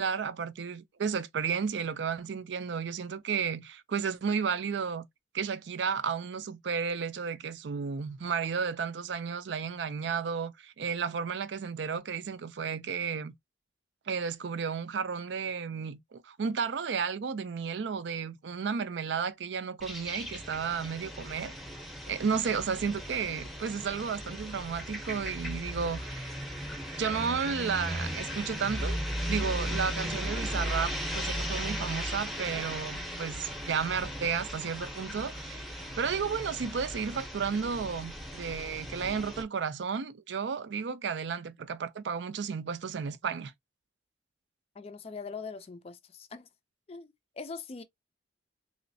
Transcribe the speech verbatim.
hablar a partir de su experiencia y lo que van sintiendo. Yo siento que pues es muy válido que Shakira aún no supere el hecho de que su marido de tantos años la haya engañado, eh, la forma en la que se enteró, que dicen que fue que eh, descubrió un jarrón de, mi- un tarro de algo, de miel o de una mermelada que ella no comía y que estaba a medio comer. Eh, no sé, o sea, siento que pues es algo bastante traumático y digo, yo no la escucho tanto. Digo, la canción de Bizarrap pues se puso muy famosa, pero pues ya me harté hasta cierto punto. Pero digo, bueno, si puede seguir facturando de que le hayan roto el corazón, yo digo que adelante, porque aparte pagó muchos impuestos en España. Ah, yo no sabía de lo de los impuestos. Eso sí,